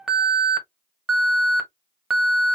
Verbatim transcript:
(no speech)